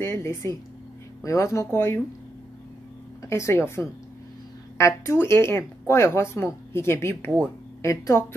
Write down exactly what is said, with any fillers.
Listen, when your husband call you, answer your phone. At two A M, call your husband. He can be bored and talk to